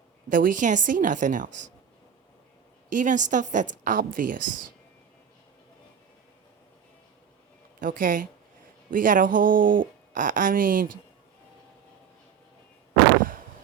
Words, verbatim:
that we can't see nothing else. Even stuff that's obvious. Okay? We got a whole, I mean,